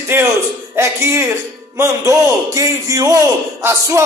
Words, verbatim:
Deus é que mandou, que enviou a sua